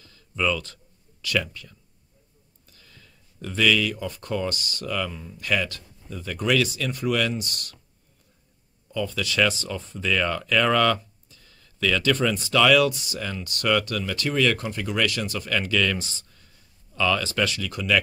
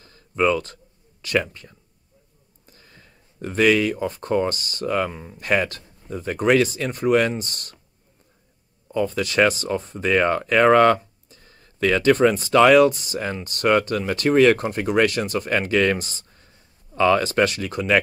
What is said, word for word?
world champion. They, of course, um, had the greatest influence of the chess of their era. There are different styles, and certain material configurations of endgames are especially connected